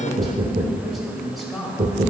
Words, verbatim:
Scott.